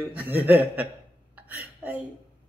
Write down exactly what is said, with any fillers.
Bye.